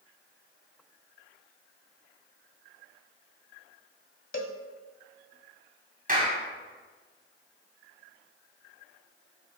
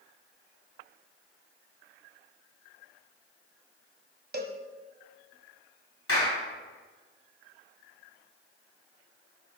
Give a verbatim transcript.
(no speech)